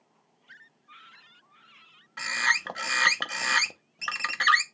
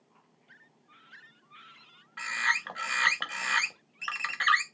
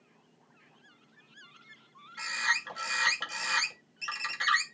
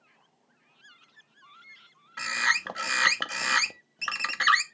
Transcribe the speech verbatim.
(no speech)